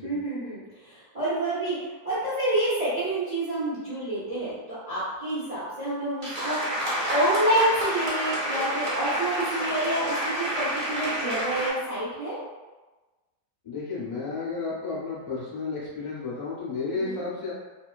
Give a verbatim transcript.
हुँ, हुँ, हुँ। और वह भी और तो फिर ये सेकंड हैंड चीज़ हम जो लेते हैं, तो आपके हिसाब से हमें उसको ऑनलाइन से लें या फिर ऑफलाइन से लें या उसकी कोई पर्टिकुलर जगह या साइट है? देखिए, मैं अगर आपको अपना पर्सनल एक्सपीरियंस बताऊँ तो मेरे हुँ, हुँ। हिसाब से